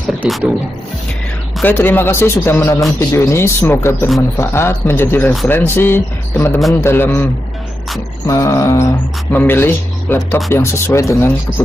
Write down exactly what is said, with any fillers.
seperti itu. Oke, terima kasih sudah menonton video ini, semoga bermanfaat, menjadi referensi teman-teman dalam memilih laptop yang sesuai dengan kebutuhan